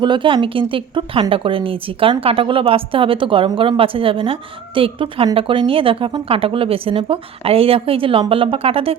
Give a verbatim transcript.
গুলোকে আমি কিন্তু একটু ঠান্ডা করে নিয়েছি, কারণ কাঁটাগুলো বাছতে হবে, তো গরম গরম বাছা যাবে না, তো একটু ঠান্ডা করে নিয়ে দেখো এখন কাঁটাগুলো বেছে নেব। আর এই দেখো এই যে লম্বা লম্বা কাঁটা দেখ